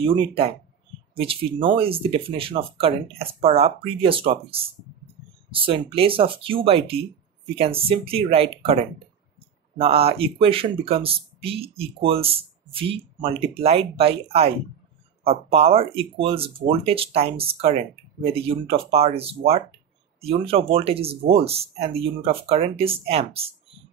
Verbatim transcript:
unit time, which we know is the definition of current as per our previous topics. So in place of Q by T, we can simply write current. Now our equation becomes P equals V multiplied by I, or power equals voltage times current, where the unit of power is watt, the unit of voltage is volts, and the unit of current is amps.